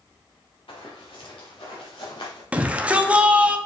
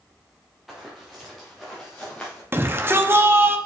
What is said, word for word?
Come on!